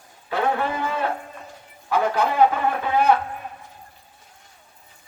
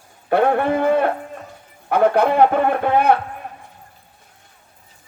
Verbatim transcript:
தயவு செய்து அந்த கடை அப்புறப்படுத்துங்க.